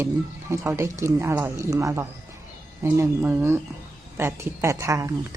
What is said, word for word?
ให้เขาได้กินอร่อยอิ่มอร่อยในหนึ่งมื้อแปดทิศแปดทาง